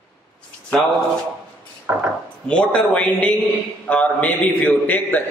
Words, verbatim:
Now motor winding, or maybe if you take the